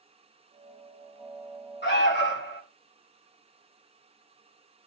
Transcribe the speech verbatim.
(no speech)